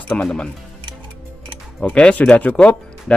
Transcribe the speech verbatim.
teman-teman. Oke, sudah cukup.